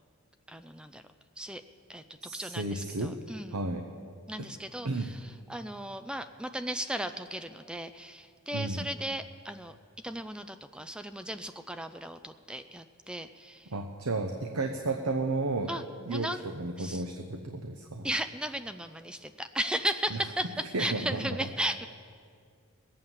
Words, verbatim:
あの、なんだろう、せえっと、特徴なんですけど、う性質。ん。はい。なんですけど、あの、まあ、また熱したら溶けるので、うで、それん。で、あの、炒め物だとか、それも全部そこから油を取ってやって、あ、じゃあ、一回使ったものをあ、もうなん、容器とかに保存しとくってことですか？いや、鍋のままにしてた。鍋のまま。め